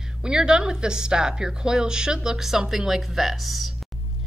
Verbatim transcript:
When you're done with this step, your coil should look something like this.